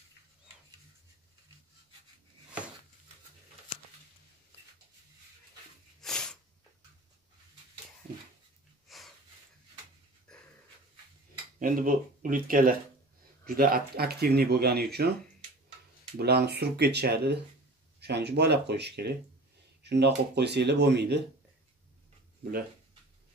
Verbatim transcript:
Endi bu ulitkalar juda aktivniy bo'lgani uchun bularni surib ketishadi. Shuning uchun boylab qo'yish kerak. Shundoq qilib qo'ysanglar bo'lmaydi. Bular